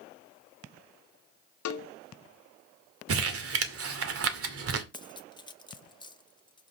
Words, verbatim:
(no speech)